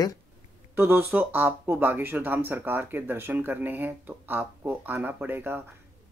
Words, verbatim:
तो दोस्तों आपको बागेश्वर धाम सरकार के दर्शन करने हैं तो आपको आना पड़ेगा